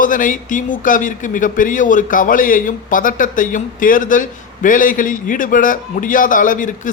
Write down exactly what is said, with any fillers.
சோதனை திமுகவிற்கு மிகப்பெரிய ஒரு கவலையையும் பதட்டத்தையும் தேர்தல் வேலைகளில் ஈடுபட முடியாத அளவிற்கு